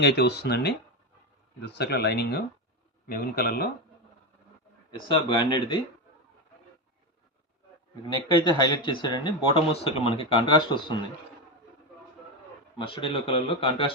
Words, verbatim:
అయితే వస్తుందండి. ఇది వచ్చాక లైనింగ్ మెరూన్ కలర్లో ఎస్ఆర్ బ్రాండెడ్ది. నెక్ అయితే హైలైట్ చేసాడండి. బాటమ్ వచ్చాక మనకి కాంట్రాస్ట్ వస్తుంది, మస్టర్డ్ ఎల్లో కలర్లో కాంట్రాస్ట్